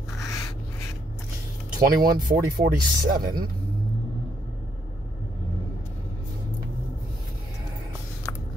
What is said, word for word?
twenty-one forty forty-seven.